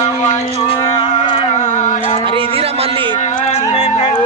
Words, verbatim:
అరే ఇదిరా మళ్ళీ